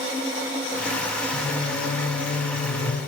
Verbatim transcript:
(no speech)